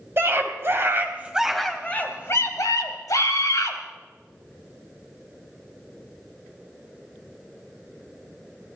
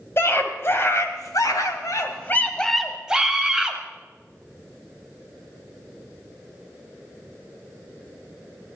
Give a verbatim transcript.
(no speech)